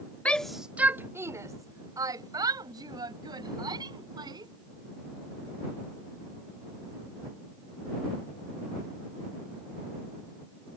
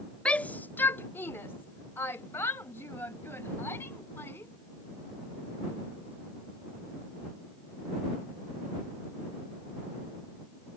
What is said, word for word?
Mister Penis, I found you a good hiding place.